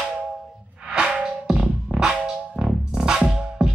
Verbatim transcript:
(no speech)